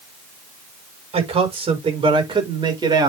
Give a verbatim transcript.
I caught something, but I couldn't make it out.